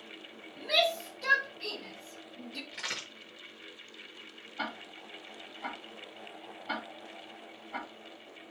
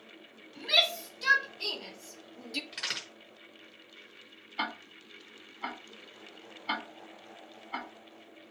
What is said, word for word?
Mister Penis. Do